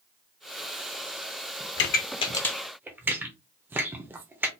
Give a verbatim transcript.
(no speech)